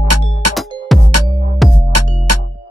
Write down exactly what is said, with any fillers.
(no speech)